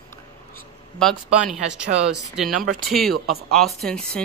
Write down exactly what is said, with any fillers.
Bugs Bunny has chose the number two of Austin Cinders.